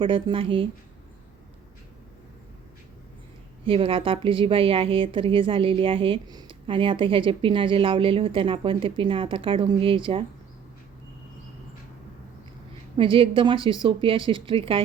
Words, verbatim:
पडत नाही. हे बघा आता आपली जी बाई आहे तर हे झालेली आहे. आणि आता ह्या जे पिना जे लावलेले होते ना आपण, ते पिना आता काढून घ्यायच्या. म्हणजे एकदम अशी सोपी अशी स्ट्रिक आहे.